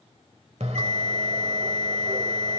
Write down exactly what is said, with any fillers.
(no speech)